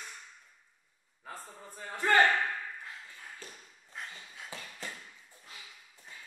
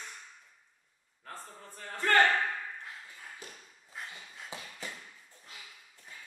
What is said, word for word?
Na sto procent.